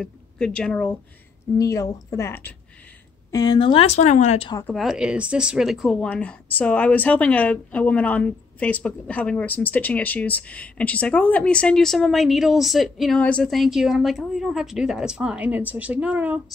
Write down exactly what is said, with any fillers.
a good general needle for that. And the last one I want to talk about is this really cool one. So I was helping a, a woman on Facebook having her some stitching issues, and she's like, oh, let me send you some of my needles that, you know, as a thank you. And I'm like, oh, you don't have to do that, it's fine. And so she's like, no, no, no.